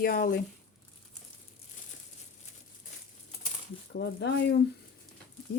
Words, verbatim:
матеріали. Відкладаю. І